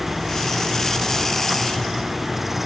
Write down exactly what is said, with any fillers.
(no speech)